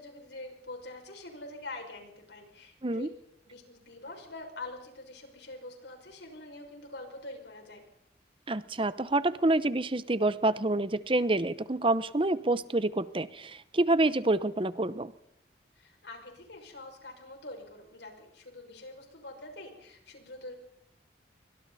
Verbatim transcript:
যোগাযোগের যে প্রচার আছে সেগুলো থেকে আইডিয়া নিতে পারেন। হুম। বৃষ্টি দিবস বা আলোচিত যেসব বিষয়বস্তু আছে সেগুলো নিয়েও কিন্তু গল্প তৈরি করা যায়। আচ্ছা, তো হঠাৎ কোনো এই যে বিশেষ দিবস বা ধরুন এই যে ট্রেন্ড এলে তখন কম সময়ে পোস্ট তৈরি করতে কিভাবে এই যে পরিকল্পনা করব? আগে থেকে সহজ কাঠামো তৈরি করুন যাতে শুধু বিষয়বস্তু বদলাতেই দ্রুত